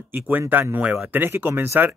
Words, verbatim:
y cuenta nueva. Tenés que comenzar